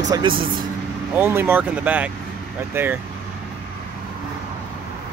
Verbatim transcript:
Looks like this is only marking the back right there.